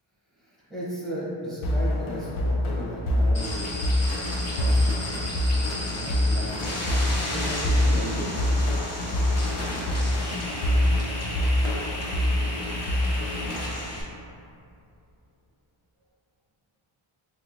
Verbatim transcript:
It's uh, described as popular nowadays as fiction and life philosophy.